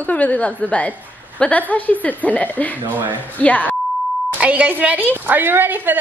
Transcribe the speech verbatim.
Coco really loves the bed, but that's how she sits in it. No way. Yeah. Are you guys ready? Are you ready for this?